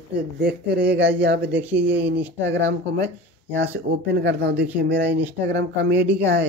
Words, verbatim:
देखते रहिए गाइस। यहाँ पे देखिए ये इंस्टाग्राम को मैं यहाँ से ओपन करता हूँ। देखिए मेरा इंस्टाग्राम कॉमेडी का है।